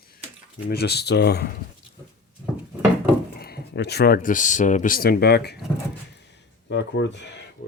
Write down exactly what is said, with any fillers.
Let me just uh, retract this uh, piston back backward.